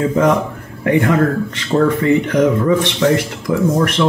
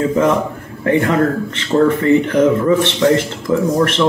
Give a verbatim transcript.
About eight hundred square feet of roof space to put more solar.